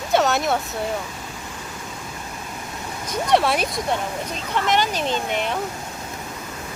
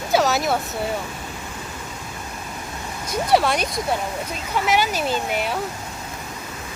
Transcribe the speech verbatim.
진짜 많이 왔어요. 진짜 많이 치더라고요. 저기 카메라님이 있네요.